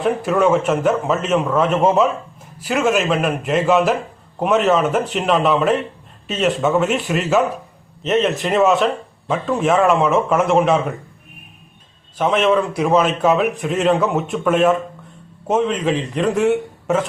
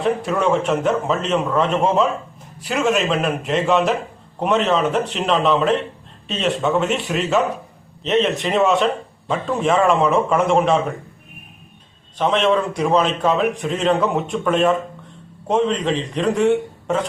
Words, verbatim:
திருலோகச்சந்தர், மல்லியம் ராஜகோபால், சிறுகதை மன்னன் Jayakanthan, Kumariananthan, சின்னாண்ணாமலை, D S Bhagavathi, Srikanth, A L Srinivasan மற்றும் ஏராளமானோர் கலந்து கொண்டார்கள். சமயவரம், திருவானைக்காவல், ஸ்ரீரங்கம், உச்சிப்பிள்ளையார் கோவில்களில் இருந்து